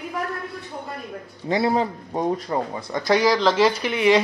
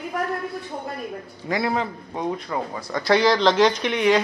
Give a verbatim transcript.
बार में भी कुछ होगा नहीं बच्चे। नहीं नहीं मैं पूछ रहा हूँ बस। अच्छा ये लगेज के लिए ये